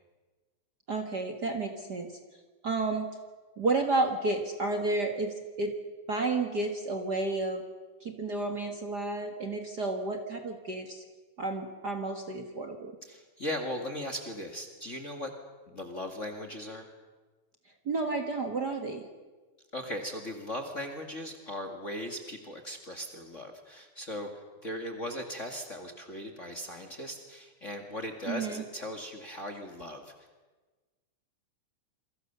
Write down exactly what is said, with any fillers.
Okay, that makes sense. Um, what about gifts? Are there is it buying gifts a way of keeping the romance alive? And if so, what type of gifts are m- are mostly affordable? Yeah, well, let me ask you this. Do you know what the love languages are? No, I don't. What are they? Okay, so the love languages are ways people express their love. So there it was a test that was created by a scientist, and what it does is Mm-hmm. it tells you how you love.